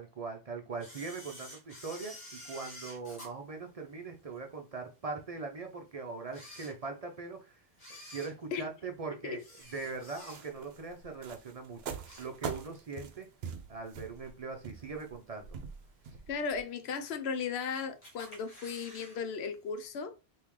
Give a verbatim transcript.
Tal cual, tal cual. Sígueme contando tu historia y cuando más o menos termines te voy a contar parte de la mía porque ahora es que le falta, pero quiero escucharte porque de verdad, aunque no lo creas, se relaciona mucho lo que uno siente al ver un empleo así. Sígueme contando. Claro, en mi caso, en realidad, cuando fui viendo el, el curso,